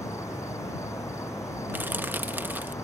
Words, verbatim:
(no speech)